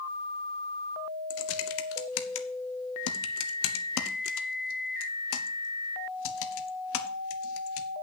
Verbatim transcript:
(no speech)